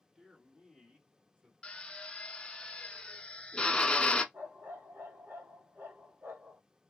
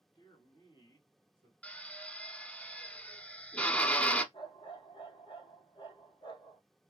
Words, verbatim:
Dear me.